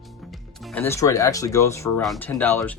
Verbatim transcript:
And this droid actually goes for around ten dollars.